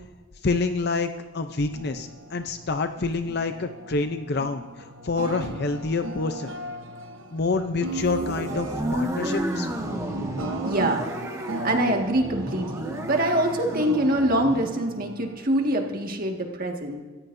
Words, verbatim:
feeling like a weakness and start feeling like a training ground for a healthier person, more mature kind of partnerships. Yeah, and I agree completely. But I also think, you know, long distance make you truly appreciate the present.